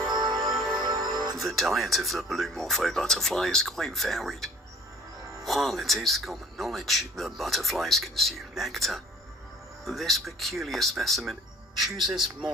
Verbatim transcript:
The diet of the blue morpho butterfly is quite varied. While it is common knowledge that butterflies consume nectar, this peculiar specimen chooses more